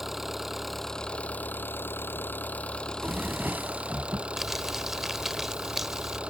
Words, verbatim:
(no speech)